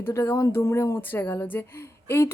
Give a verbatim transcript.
দুটো কেমন দুমড়ে মুচড়ে গেল যে এই